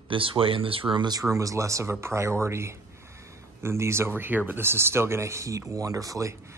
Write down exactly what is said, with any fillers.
this way in this room. This room was less of a priority than these over here, but this is still gonna heat wonderfully.